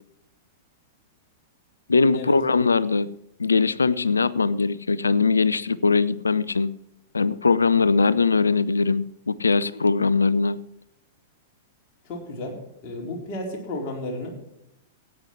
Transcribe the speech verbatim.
Benim bu Evet. programlarda gelişmem için ne yapmam gerekiyor? Kendimi geliştirip oraya gitmem için. Yani bu programları nereden öğrenebilirim? Bu P L C programlarını. Çok güzel. Ee, bu P L C programlarını